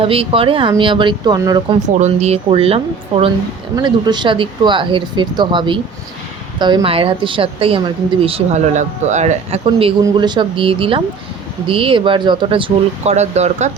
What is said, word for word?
ভাবেই করে, আমি আবার একটু অন্যরকম ফোড়ন দিয়ে করলাম। ফোড়ন মানে দুটোর স্বাদ একটু হেরফের তো হবেই, তবে মায়ের হাতের স্বাদটাই আমার কিন্তু বেশি ভালো লাগতো। আর এখন বেগুনগুলো সব দিয়ে দিলাম, দিয়ে এবার যতটা ঝোল করার দরকার